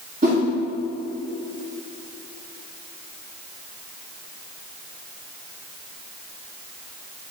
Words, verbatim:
(no speech)